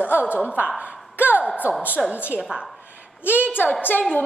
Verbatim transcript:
二种法，各种摄一切法。依着真如